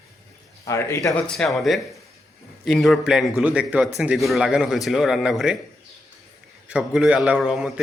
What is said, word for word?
আর এইটা হচ্ছে আমাদের ইনডোর প্ল্যান্টগুলো দেখতে পাচ্ছেন, যেগুলো লাগানো হয়েছিল রান্নাঘরে, সবগুলোই আল্লাহর রহমতে